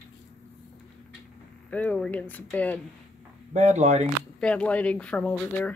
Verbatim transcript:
Oh, we're getting some bad... Bad lighting. Bad lighting from over there.